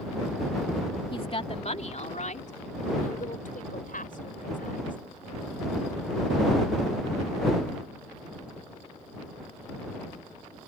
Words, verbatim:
He's got the money, all right. A little twinkle passed over his eyes.